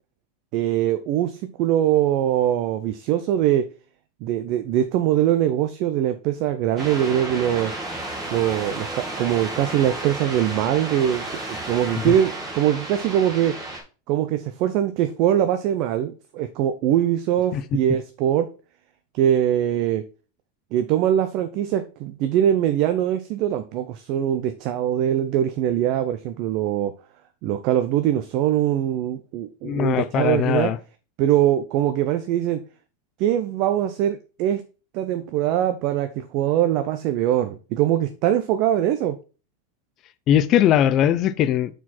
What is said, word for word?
eh, un círculo vicioso de, de, de- de estos modelos de negocio de las empresas grandes. Yo creo que lo- lo- los ca- como casi las empresas del mal, de, como que quieren, como que casi como que, como que se esfuerzan que el jugador la pase mal. Es como Ubisoft y eSport que, que toman las franquicias que que tienen mediano éxito, tampoco son un dechado de, de originalidad. Por ejemplo, lo- los Call of Duty no son un, un- un No, dechado de para originalidad, nada. pero como que parece que dicen, ¿qué vamos a hacer esta temporada para que el jugador la pase peor? Y como que están enfocados en eso. Y es que la verdad es de que